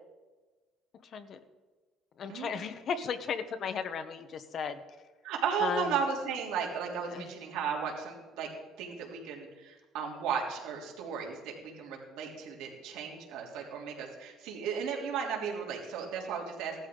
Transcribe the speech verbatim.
I'm trying to I'm trying I'm actually trying to put my head around what you just said. Oh, no, no, I Um, was saying, like like I was mentioning how I watch some, like, things that we can, um, watch or stories that we can relate to that change us, like, or make us see, a and then you might not be able to relate, so that's why I was just asking